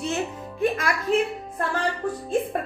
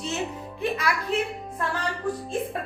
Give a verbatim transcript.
कि आखिर सामान कुछ इस